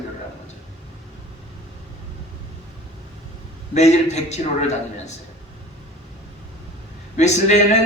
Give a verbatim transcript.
거죠. 매일 백 킬로미터를 다니면서요. 웨슬레이는